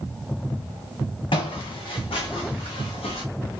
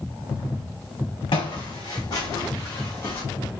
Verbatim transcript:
(no speech)